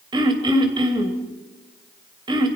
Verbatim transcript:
(no speech)